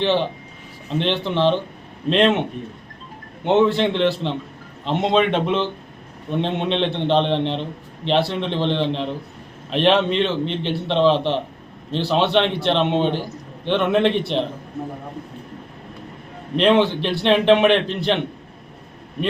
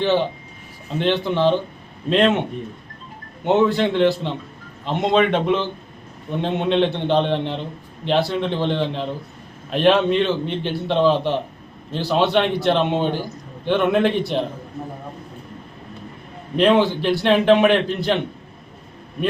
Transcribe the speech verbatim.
అందజేస్తున్నారు. మేము మగ విషయం తెలియజేసుకున్నాం. అమ్మఒడి డబ్బులు కొన్ని మూడు నెలలు అవుతుంది రాలేదన్నారు, గ్యాస్ సిలిండర్లు ఇవ్వలేదన్నారు. అయ్యా మీరు మీరు గెలిచిన తర్వాత మీరు సంవత్సరానికి ఇచ్చారు అమ్మఒడి, లేదా రెండు నెలలకి ఇచ్చారు. మేము గెలిచిన వెంటనే పింఛన్